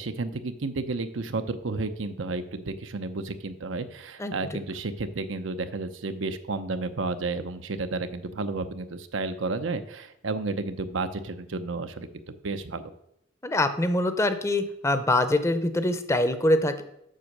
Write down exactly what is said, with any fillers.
সেখান থেকে কিনতে গেলে একটু সতর্ক হয়ে কিনতে হয়। একটু দেখে শুনে বুঝে কিনতে হয়। আ একদম। কিন্তু সেক্ষেত্রে কিন্তু দেখা যাচ্ছে যে বেশ কম দামে পাওয়া যায় এবং সেটা দ্বারা কিন্তু ভালোভাবে কিন্তু স্টাইল করা যায় এবং এটা কিন্তু বাজেটের জন্য আসলে কিন্তু বেশ ভালো। মানে আপনি মূলত আরকি আ বাজেটের ভিতরে স্টাইল করে থাকেন?